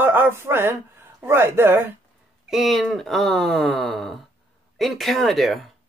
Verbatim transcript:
our, our friend right there in uh in Canada.